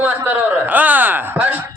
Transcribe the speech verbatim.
master ಅವ್ರ first